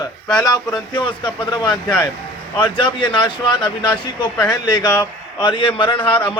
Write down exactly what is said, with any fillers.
पहला कुरिन्थियों उसका पंद्रहवां अध्याय। और जब ये नाशवान अविनाशी को पहन लेगा और ये मरणहार अमर